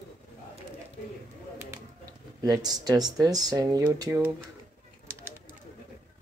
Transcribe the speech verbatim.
Let's test this in YouTube.